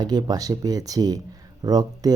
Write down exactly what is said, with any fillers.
আগে পাশে পেয়েছি রক্তের